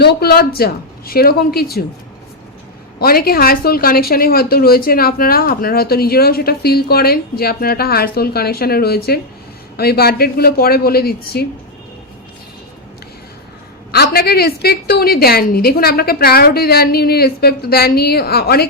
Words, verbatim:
লোকলজ্জা সেরকম কিছু। অনেকে হায়ার সোল কানেকশানে হয়তো রয়েছেন আপনারা, আপনারা হয়তো নিজেরাও সেটা ফিল করেন যে আপনারা একটা হায়ার সোল কানেকশানে রয়েছেন। আমি বার্থডেটগুলো পরে বলে দিচ্ছি। আপনাকে রেসপেক্ট তো উনি দেননি, দেখুন আপনাকে প্রায়োরিটি দেননি, উনি রেসপেক্ট দেননি। অনেক